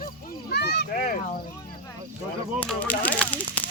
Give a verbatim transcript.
Hey.